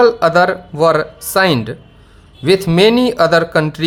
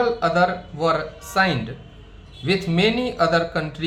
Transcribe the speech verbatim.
other were signed with many other countries